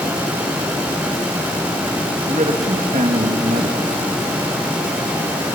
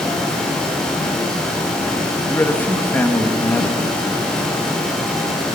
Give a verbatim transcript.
You got a few families.